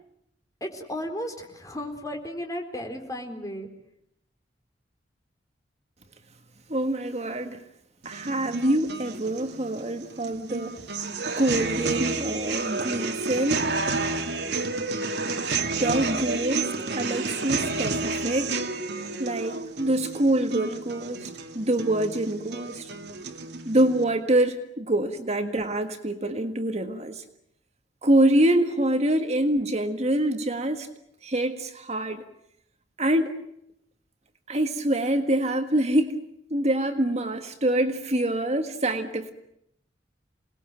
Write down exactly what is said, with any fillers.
It's almost comforting in a terrifying way. Oh my god. Have you ever heard of the golden uh, griffin? Their ghosts are like so specific, like the schoolgirl ghost, the virgin ghost, the water ghost that drags people into rivers. Korean horror in general just hits hard, and I swear they have like they have mastered fear scientifically.